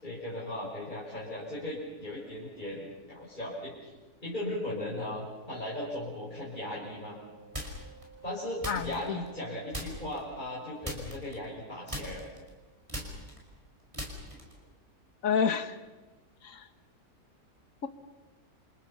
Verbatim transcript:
这个的话，可以大家看一下，这个有一点点搞笑。一一个日本人呢，他来到中国看牙医嘛，但是牙医讲了一句话，他就跟那个牙医打起来了。呃，不